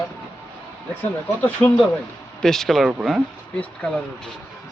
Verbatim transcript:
দেখছেন ভাই কত সুন্দর ভাই, পেস্ট কালারের উপর। হ্যাঁ পেস্ট কালারের উপর।